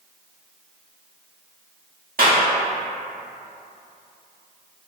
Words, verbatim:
(no speech)